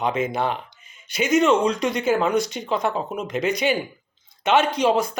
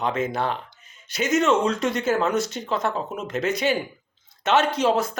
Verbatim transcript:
পাবে না। সেদিনও উল্টো দিকের মানুষটির কথা কখনো ভেবেছেন? তার কি অবস্থা